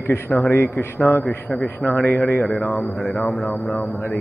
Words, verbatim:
Krishna Hare Krishna Krishna Krishna Hare Hare Hare Ram Hare Ram Ram Ram Hare